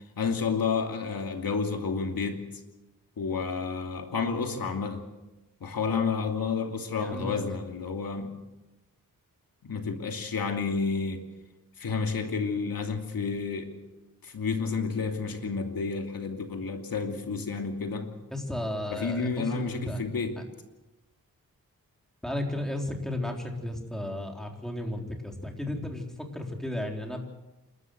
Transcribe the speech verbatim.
عايز ان شاء الله آه، اتجوز واكون بيت و- واعمل اسره عامه، واحاول اعمل على قد ما اقدر اسره متوازنه، اللي هو ما تبقاش يعني فيها مشاكل. لازم في في بيوت مثلا بتلاقي في مشاكل ماديه، الحاجات دي كلها بسبب الفلوس يعني وكده. يا اسطى ففي دي من انواع اظبط المشاكل في انت. البيت. تعالى كده يا اسطى اتكلم معاه بشكل يا اسطى عقلاني ومنطقي. يا اسطى اكيد انت مش بتفكر في كده، يعني انا